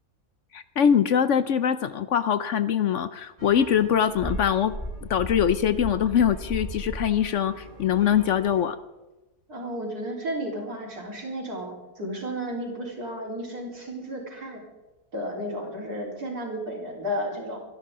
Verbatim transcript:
哎，你知道在这边儿怎么挂号看病吗？我一直不知道怎么办，我导致有一些病我都没有去及时看医生，你能不能教教我？呃，我觉得这里的话，只要是那种怎么说呢，你不需要医生亲自看的那种，就是见到你本人的这种。